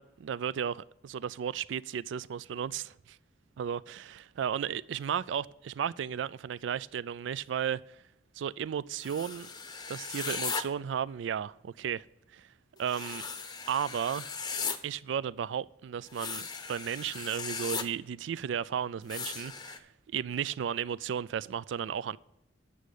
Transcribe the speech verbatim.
da wird ja auch so das Wort Speziesismus benutzt. Also, äh, und ich mag auch, ich mag den Gedanken von der Gleichstellung nicht, weil so Emotionen, dass Tiere Emotionen haben, ja, okay. Ähm, aber ich würde behaupten, dass man bei Menschen irgendwie so die, die Tiefe der Erfahrung des Menschen eben nicht nur an Emotionen festmacht, sondern auch an